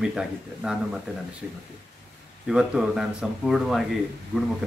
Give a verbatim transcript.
Meet ಆಗಿದ್ದೆ, ನಾನು ಮತ್ತು ನನ್ನ ಶ್ರೀಮತಿ. ಇವತ್ತು ನಾನು ಸಂಪೂರ್ಣವಾಗಿ ಗುಣಮುಖ